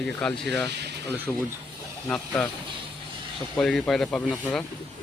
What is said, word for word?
কালশিরা, কালো সবুজ, নাপ্তা সব কোয়ালিটির পায়রা পাবেন আপনারা।